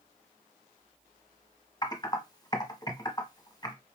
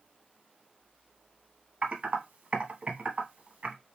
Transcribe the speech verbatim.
(no speech)